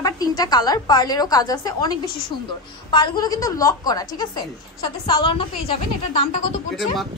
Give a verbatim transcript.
আবার তিনটা কালার, পার্লেরও কাজ আছে, অনেক বেশি সুন্দর। পার্লগুলো কিন্তু লক করা, ঠিক আছে? সাথে সালোয়ারটা পেয়ে যাবেন। এটার দামটা কত পড়ছে?